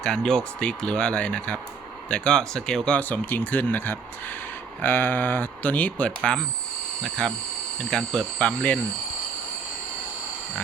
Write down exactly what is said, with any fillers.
การโยกสติ๊กหรือว่าอะไรนะครับแต่ก็สเกลก็สมจริงขึ้นนะครับตัวนี้เปิดปั๊มนะครับเป็นการเปิดปั๊มเล่น